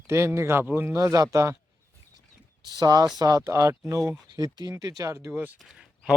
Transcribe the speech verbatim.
त्यांनी घाबरून न जाता सहा सात आठ नऊ हे तीन ते चार दिवस